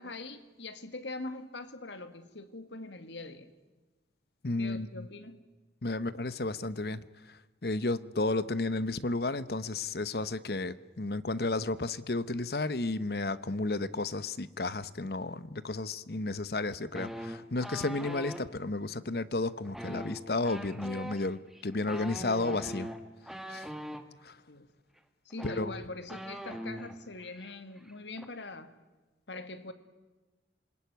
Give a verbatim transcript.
ahí y así te queda más espacio para lo que sí ocupes en el día a día. ¿Qué, qué Mm, opinas? me, me parece bastante bien. Eh, yo todo lo tenía en el mismo lugar, entonces eso hace que no encuentre las ropas que quiero utilizar y me acumule de cosas y cajas que no, de cosas innecesarias, yo creo. No es que sea minimalista, pero me gusta tener todo como que a la vista o bien, medio, medio que bien organizado o vacío. Así es. Sí, tal Pero cual. Por eso es que estas cajas se vienen muy bien para, para que puedas